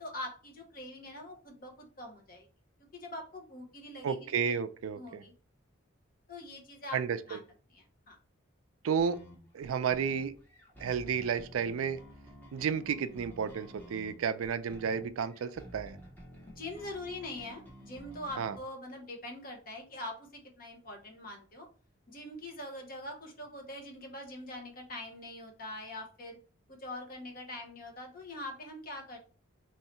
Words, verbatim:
तो आपकी जो क्रेविंग है ना वो खुद ब खुद कम हो जाएगी। क्योंकि जब आपको भूख ही नहीं लगेगी ओके, तो फिर ओके, क्यों ओके। होगी? तो ये चीज़ें आपको अंडरस्टूड। ध्यान रखनी है। हाँ। तो हमारी हेल्दी लाइफ़स्टाइल में जिम की कितनी इम्पोर्टेंस होती है? क्या बिना जिम जाए भी काम चल सकता है? जिम ज़रूरी नहीं है, जिम तो हाँ, आपको मतलब डिपेंड करता है कि आप उसे कितना इम्पोर्टेंट मानते हो। जिम की जग जगह कुछ लोग होते हैं जिनके पास जिम जाने का टाइम नहीं होता या फिर कुछ और करने का टाइम नहीं होता, तो यहाँ पे हम क्या कर